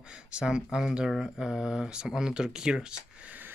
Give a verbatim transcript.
some another uh, some another gears